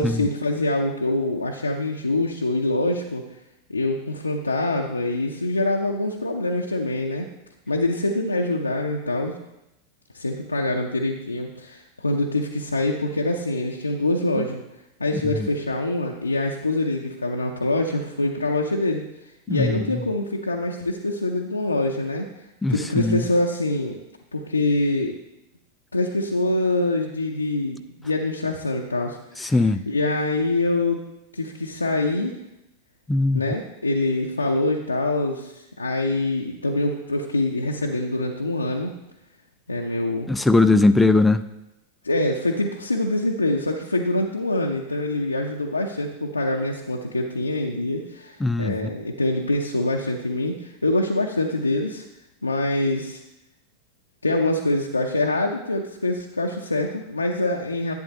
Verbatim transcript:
se ele fazia algo que eu achava injusto ou ilógico, eu confrontava e isso gerava alguns problemas também, né? Mas eles sempre me ajudaram e tal, sempre pagaram direitinho. Quando eu tive que sair, porque era assim, eles tinham duas lojas. Aí eles tiveram que fechar uma e a esposa dele que ficava na outra loja foi pra loja dele. E aí não tinha como ficar mais três pessoas dentro de uma loja, né? Três pessoas assim, porque três pessoas de, de, de administração e tal. Sim. E aí eu tive que sair, hum. né? Ele falou e tal. Aí também eu, eu fiquei recebendo durante um ano. É meu. Seguro-desemprego, né? É, foi tipo seguro-desemprego, só que foi durante um ano. Então ele ajudou bastante por pagar minhas contas que eu tinha em dia. Hum. É, então ele pensou bastante em mim. Eu gosto bastante deles, mas tem algumas coisas que eu acho errado, tem outras coisas que eu acho certo, mas em